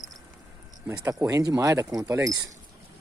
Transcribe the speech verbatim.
Mas tá correndo demais da conta, olha isso.